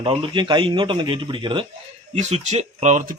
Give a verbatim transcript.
രണ്ടാമതൊരിക്കലും കൈ ഇങ്ങോട്ടൊന്ന് കയറ്റി പിടിക്കരുത്. ഈ സ്വിച്ച് പ്രവർത്തി